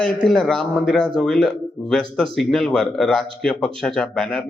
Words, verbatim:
येथील राम मंदिराजवळील व्यस्त सिग्नलवर राजकीय पक्षाच्या बॅनर